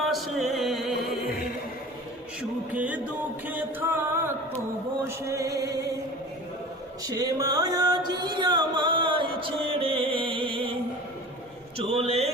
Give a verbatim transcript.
আসে সুখে দুঃখে থাকবো বসে সে মায়া জি আমায় ছেড়ে চলে